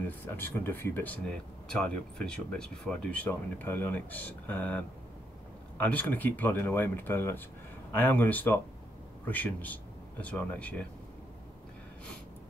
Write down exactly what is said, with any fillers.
I'm just going to do a few bits in here, tidy up, finish up bits before I do start with Napoleonics. Um, I'm just going to keep plodding away with Napoleonics. I am going to start Russians as well next year.